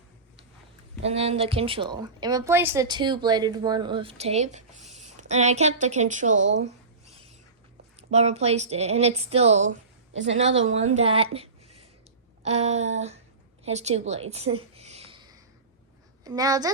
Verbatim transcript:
and then the control. And replace the two-bladed one with tape. And I kept the control, but replaced it. And it still is another one that uh, has two blades. Now this